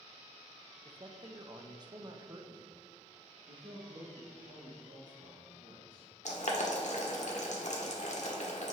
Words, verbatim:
The fact that your audience will not hurt you. If you don't look at your audience, also not worse.